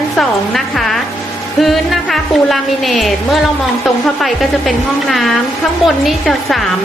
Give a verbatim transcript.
สองนะคะพื้นนะคะปูลามิเนตเมื่อเรามองตรงเข้าไปก็จะเป็นห้องน้ำข้างบนนี่จะสาม